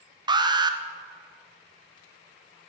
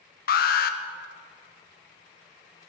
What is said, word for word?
(no speech)